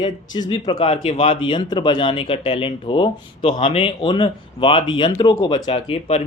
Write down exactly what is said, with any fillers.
या जिस भी प्रकार के वाद्य यंत्र बजाने का टैलेंट हो, तो हमें उन वाद्य यंत्रों को बचा के पर